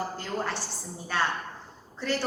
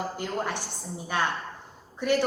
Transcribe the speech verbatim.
매우 아쉽습니다. 그래도